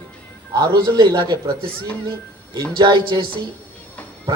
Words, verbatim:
ఆ రోజుల్లో ఇలాగే ప్రతి సీన్ని ఎంజాయ్ చేసి